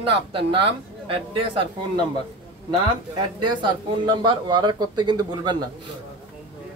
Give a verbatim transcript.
না আপনার নাম, অ্যাড্রেস আর ফোন নাম্বার। নাম, অ্যাড্রেস আর ফোন নাম্বার অর্ডার করতে কিন্তু ভুলবেন না।